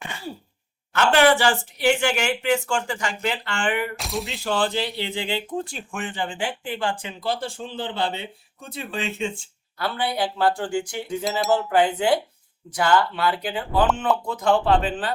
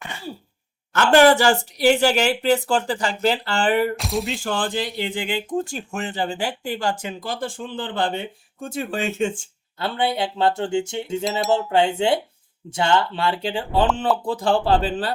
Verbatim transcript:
আপনারা জাস্ট এই জায়গায় প্রেস করতে থাকবেন আর খুবই সহজে এই জায়গায় কুচি হয়ে যাবে। দেখতেই পাচ্ছেন কত সুন্দরভাবে কুচি হয়ে গেছে। আমরা একমাত্র দিচ্ছি রিজনেবল প্রাইসে, যা মার্কেটে অন্য কোথাও পাবেন না।